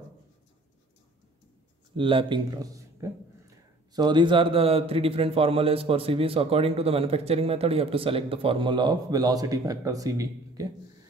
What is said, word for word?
lapping process. Okay, so these are the three different formulas for C V. So according to the manufacturing method, you have to select the formula of velocity factor C V. Okay,